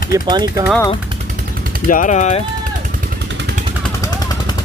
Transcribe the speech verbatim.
ये पानी कहाँ जा रहा है।